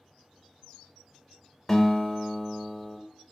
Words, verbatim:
(no speech)